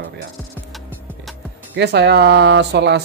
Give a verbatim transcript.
ya. Oke, saya solasi